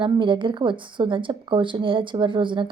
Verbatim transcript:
మీ దగ్గరికి వస్తుందని చెప్పుకోవచ్చు నెల చివరి రోజున.